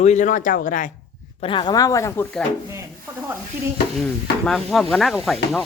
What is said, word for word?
ลุยเลยเนาะเจ้าก็ได้ปัญหาก็มาว่าทางพุทธก็ได้แม่นพอจะหอดที่นี่อืมมาพร้อมกันนะกับข่อยเนาะ